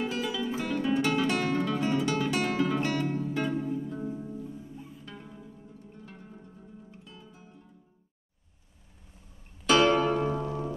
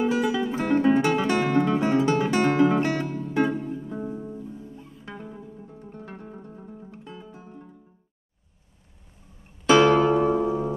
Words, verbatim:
(no speech)